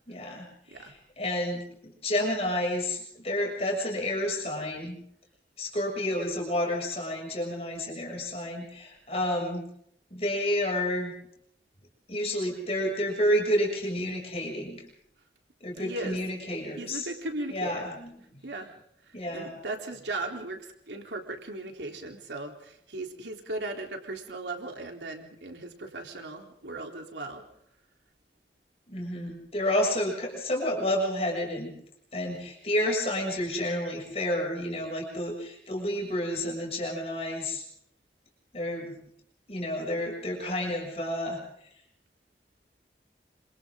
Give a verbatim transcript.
Yeah. Yeah. And Geminis, they're, that's an air sign. Scorpio is a water sign. Gemini is an air sign. Um, they are usually, they're, they're very good at communicating. They're good he communicators. He's a good communicator. Yeah. Yeah. Yeah. And that's his job. He works in corporate communication. So he's, he's good at it at a personal level and then in his professional world as well. Mm-hmm. They're also somewhat level-headed, and and the air signs are generally fairer, you know, like the the Libras and the Geminis. They're, you know, they're they're kind of uh,